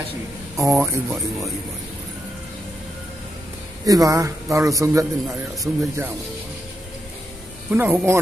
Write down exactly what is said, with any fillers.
ရှိအော်အေးပါအေးပါအေးပါအေးပါဒါတော့ဆုံးဖြတ်တင်တာရဆုံးဖြတ်ကြအောင်ခုနကဟိုကောင်